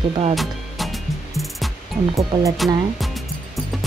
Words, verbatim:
उसके बाद उनको पलटना है।